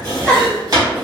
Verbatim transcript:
(no speech)